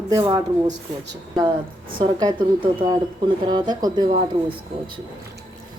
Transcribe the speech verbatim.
కొద్దిగా వాటర్ పోసుకోవచ్చు. సొరకాయ తురుముతో అడుపుకున్న తర్వాత కొద్దిగా వాటర్ పోసుకోవచ్చు.